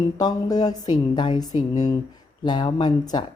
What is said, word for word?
ต้องเลือกสิ่งใดสิ่งหนึ่งแล้วมันจะ